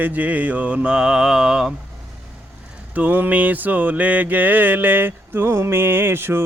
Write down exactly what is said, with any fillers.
যেও না। তুমি চলে গেলে তুমি